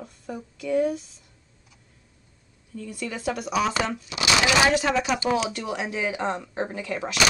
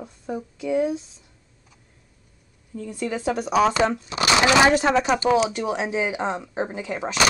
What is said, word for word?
focus. And you can see this stuff is awesome. And then I just have a couple dual-ended um, Urban Decay brushes.